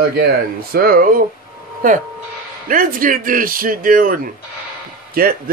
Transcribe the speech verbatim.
again. So, huh, let's get this shit doing. Get this.